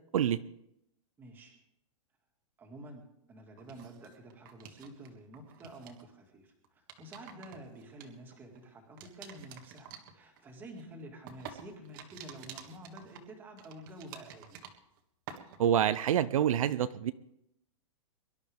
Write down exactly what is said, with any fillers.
قُل لي. ماشي. عمومًا أنا غالبًا بابدأ كده بحاجة بسيطة زي نكتة أو موقف خفيف، وساعات ده بيخلّي الناس كده تضحك أو تتكلم بنفسها، فإزاي نخلّي الحماس يكمل كده لو المجموعة بدأت تتعب أو الجو بقى هادي؟ هو الحقيقة الجو الهادي ده طبيعي